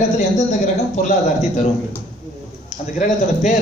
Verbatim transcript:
எந்தெந்த கிரகம் பொருளாதாரத்தை தரும்? அந்த கிரகத்தோட பேர்